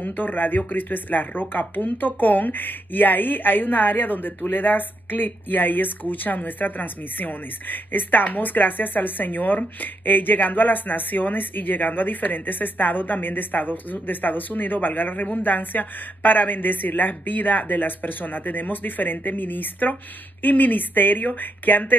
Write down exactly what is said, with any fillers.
punto radio cristo es la roca punto com y ahí hay una área donde tú le das clic y ahí escucha nuestras transmisiones. Estamos, gracias al Señor, eh, llegando a las naciones y llegando a diferentes estados también de Estados, de Estados Unidos, valga la redundancia, para bendecir la vida de las personas. Tenemos diferentes ministros y ministerios que han tenido